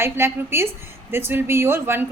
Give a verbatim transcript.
five lakh rupees. This will be your one